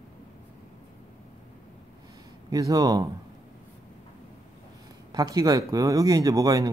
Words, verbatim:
그래서 바퀴가 있고요. 여기 이제 뭐가 있는